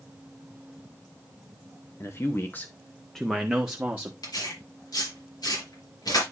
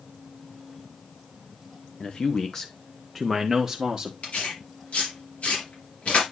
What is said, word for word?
In a few weeks, to my no small surprise,